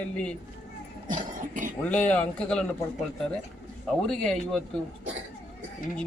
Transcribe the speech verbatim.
ಇಲ್ಲಿ ಒಳ್ಳೆಯ ಅಂಕಗಳನ್ನು ಪಡ್ಕೊಳ್ತಾರೆ. ಅವರಿಗೆ ಇವತ್ತು ಇಂಜಿನಿಯರ್